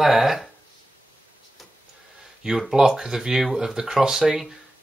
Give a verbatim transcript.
There, you would block the view of the crossing.